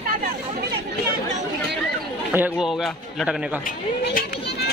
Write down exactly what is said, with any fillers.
एक वो हो गया लटकने का।